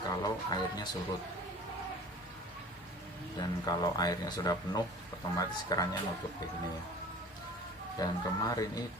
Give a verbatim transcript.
kalau airnya surut. Dan kalau airnya sudah penuh, otomatis kerannya nutup kayak gini ya. Dan kemarin itu